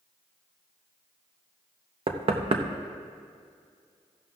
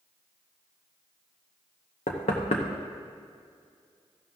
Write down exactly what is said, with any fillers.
(no speech)